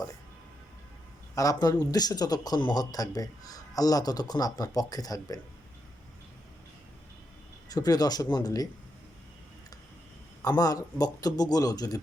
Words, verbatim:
পারে। আর আপনার উদ্দেশ্য যতক্ষণ মহৎ থাকবে, আল্লাহ ততক্ষণ আপনার পক্ষে থাকবেন। সুপ্রিয় দর্শক মণ্ডলী, আমার বক্তব্যগুলো যদি